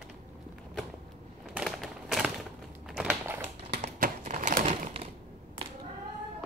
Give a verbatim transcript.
(no speech)